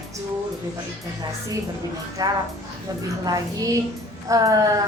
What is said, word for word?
lebih berintegrasi, berbineka, lebih lagi uh,